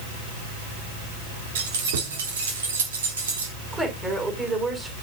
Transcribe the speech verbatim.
Quick, or it will be the worst